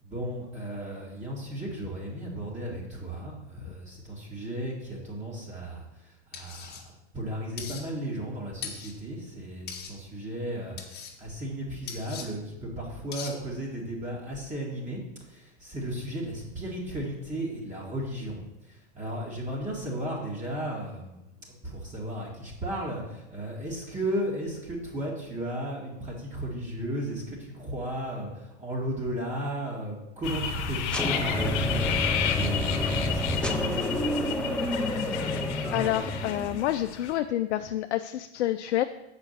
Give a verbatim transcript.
Bon, heu, il y a un sujet que j'aurais aimé aborder avec toi. Heu, c'est un sujet qui a tendance à à polariser pas mal les gens dans la société. C'est c'est un sujet, heu, assez inépuisable, qui peut parfois causer des débats assez animés. C'est le sujet de la spiritualité et de la religion. Alors, j'aimerais bien savoir déjà, heu, pour savoir à qui je parle, heu, est-ce que est-ce que toi tu as une pratique religieuse? Est-ce que tu crois, heu, en l'au-delà? Heu, comment tu te positionnes vis-à-vis de la spiritualité? Alors, euh, moi, j'ai toujours été une personne assez spirituelle.